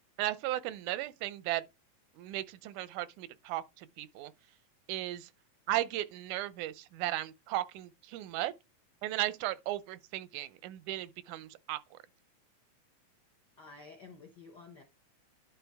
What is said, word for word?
And I feel like another thing that makes it sometimes hard for me to talk to people is I get nervous that I'm talking too much and then I start overthinking and then it becomes awkward. I am with you on that.